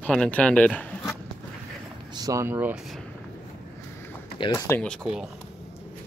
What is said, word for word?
pun intended, sunroof. Yeah, this thing was cool.